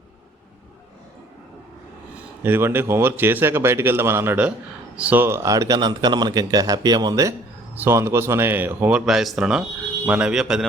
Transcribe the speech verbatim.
ఇదిగోండి హోంవర్క్ చేశాక బయటకు వెళ్దామని అన్నాడు. సో ఆడికన్నా అంతకన్నా మనకి ఇంకా హ్యాపీ ఏముంది. సో అందుకోసమనే హోంవర్క్ రాయిస్తున్నాను. మా నవ్య పది